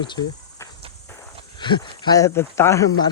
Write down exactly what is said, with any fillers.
છે હા તો તાણ માર